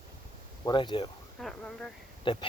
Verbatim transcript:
What'd I do? I don't remember. They